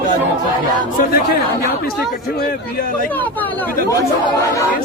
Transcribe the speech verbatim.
sir देखिए हम यहाँ पे इसलिए इकट्ठे हुए वी आर लाइक